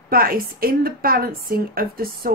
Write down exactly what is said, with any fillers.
but it's in the balancing of the soil.